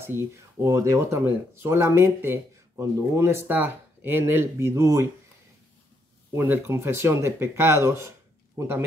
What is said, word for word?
así o de otra manera. Solamente cuando uno está en el vidui o en la confesión de pecados juntamente